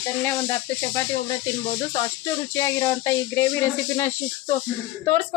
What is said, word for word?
ಅದನ್ನೇ ಒಂದು ಹತ್ತು ಚಪಾತಿ ಒಬ್ಬರೇ ತಿನ್ಬೋದು. ಸೊ ಅಷ್ಟು ರುಚಿಯಾಗಿರೋವಂಥ ಈ ಗ್ರೇವಿ ರೆಸಿಪಿನ ತೋರಿಸ್ಕೊಂಡು